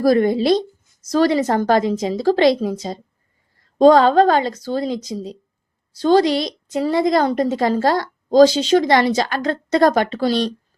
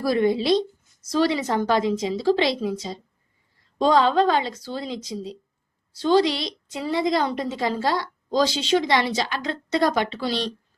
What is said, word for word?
నలుగురు వెళ్ళి సూదిని సంపాదించేందుకు ప్రయత్నించారు. ఓ అవ్వ వాళ్లకు సూదినిచ్చింది. సూది చిన్నదిగా ఉంటుంది కనుక ఓ శిష్యుడు దాన్ని జాగ్రత్తగా పట్టుకుని